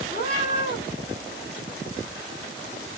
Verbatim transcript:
(no speech)